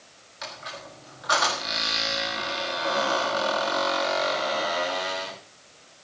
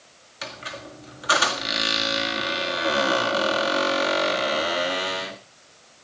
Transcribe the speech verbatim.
(no speech)